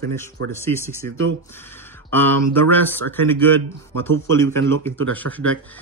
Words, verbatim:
finish for the C sixty-two. Um, the rest are kind of good, but hopefully we can look into the structure deck